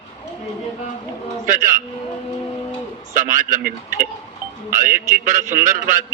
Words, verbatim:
प्रजा समाज ला मिलते। और एक चीज बड़ा सुंदर बात